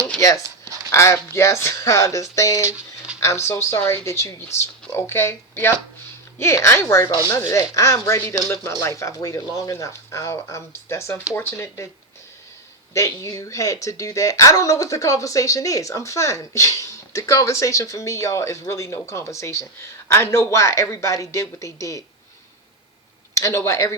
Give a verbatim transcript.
Yes, I yes I understand. I'm so sorry that you. Okay. Yep. Yeah, I ain't worried about none of that. I'm ready to live my life. I've waited long enough. I, I'm. That's unfortunate that that you had to do that. I don't know what the conversation is. I'm fine. The conversation for me, y'all, is really no conversation. I know why everybody did what they did. I know why everybody.